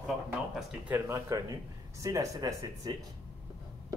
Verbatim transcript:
Non, parce qu'il est tellement connu, c'est l'acide acétique.